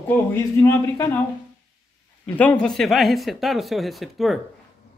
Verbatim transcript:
corre o risco de não abrir canal. Então você vai resetar o seu receptor